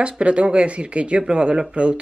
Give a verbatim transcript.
Pero tengo que decir que yo he probado los productos